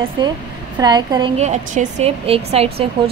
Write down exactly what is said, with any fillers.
ऐसे फ्राई करेंगे अच्छे से, एक साइड से हो